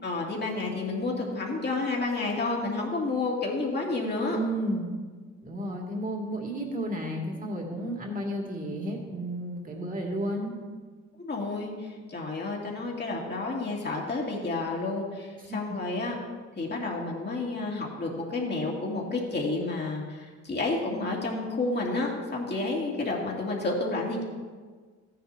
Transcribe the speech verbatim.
Ờ, đi ba ngày thì mình mua thực phẩm cho hai ba ngày thôi, mình hổng có mua, kiểu như, quá nhiều nữa. Ừm, đúng rồi, thì mua mua ít ít thôi này, thế xong rồi cũng ăn bao nhiêu thì hết, ừm, cái bữa đấy luôn. Đúng rồi. Trời ơi, ta nói cái đợt đó nha, sợ tới bây giờ luôn. Xong rồi á, thì bắt đầu mình mới, a, học được một cái mẹo của một cái chị mà chị ấy cũng ở trong khu mình á, xong chị ấy cái đợt mà tụi mình sửa tủ lạnh thì